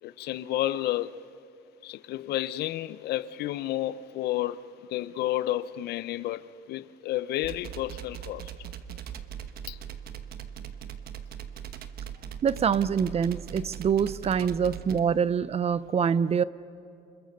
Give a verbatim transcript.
It's involved uh, sacrificing a few more for the god of many, but with a very personal cost. That sounds intense. It's those kinds of moral uh, quandary